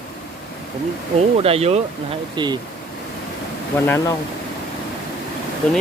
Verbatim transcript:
ผมโอ้ได้เยอะนะฮะ เอฟ ซี วันนั้นเนาะ